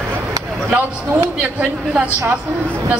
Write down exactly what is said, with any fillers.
Glaubst du, wir könnten das schaffen, dass